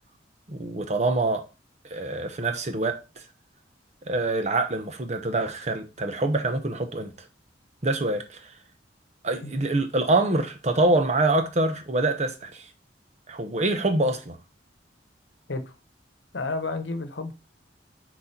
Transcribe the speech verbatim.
وطالما آه، في نفس الوقت آه، العقل المفروض يتدخل، طب الحب احنا ممكن نحطه امتى؟ ده سؤال. ال- ال- الامر تطور معايا اكتر وبدات اسال هو ايه الحب اصلا. حلو. تعالى بقى نجيب الحب.